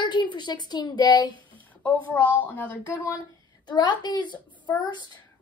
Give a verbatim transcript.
thirteen for sixteen day. Overall, another good one. Throughout these first